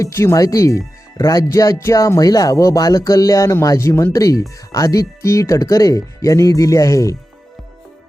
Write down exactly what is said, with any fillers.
ची माहिती राज्याच्या महिला व बालकल्याण माजी मंत्री आदिती तटकरे यांनी दिली आहे।